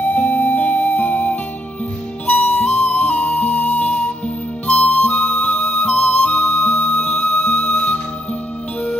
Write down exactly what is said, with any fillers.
(no speech)